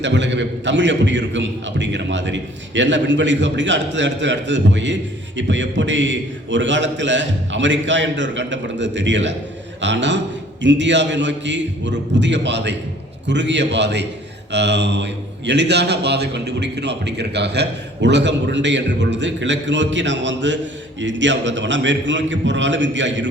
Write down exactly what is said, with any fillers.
தமிழக தமிழ் எப்படி இருக்கும் அப்படிங்கிற மாதிரி என்ன விண்வெளிக்கும் அப்படிங்கிற அடுத்தது அடுத்தது அடுத்தது போய் இப்போ எப்படி ஒரு காலத்தில் அமெரிக்கா என்ற ஒரு கண்டம் பிறந்தது தெரியலை. ஆனால் இந்தியாவை நோக்கி ஒரு புதிய பாதை, குறுகிய பாதை, எளிதான பாதை கண்டுபிடிக்கணும் அப்படிங்கிறதுக்காக உலகம் உருண்டை என்ற பொழுது கிழக்கு நோக்கி நாம் வந்து இந்தியாவுக்கு வந்தோம்னா மேற்கு நோக்கி போகிறாலும் இந்தியா இருக்கும்.